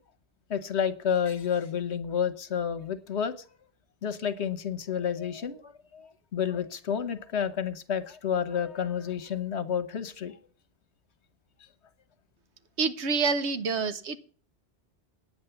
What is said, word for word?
It's like uh, you are building words uh, with words, just like ancient civilization built with stone. It uh, connects back to our uh, conversation about history. It really does. It